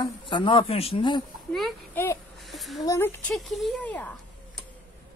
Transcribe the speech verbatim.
Sen ne yapıyorsun şimdi? Ne? E, bulanık çekiliyor ya.